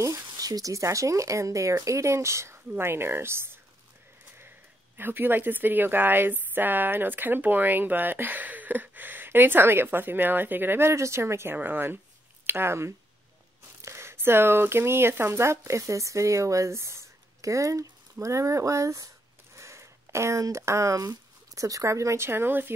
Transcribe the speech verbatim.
Shoes Destashing, and they are eight inch liners. I hope you like this video, guys. Uh, I know it's kind of boring, but anytime I get fluffy mail, I figured I better just turn my camera on. Um, so give me a thumbs up if this video was good, whatever it was, and um, subscribe to my channel if you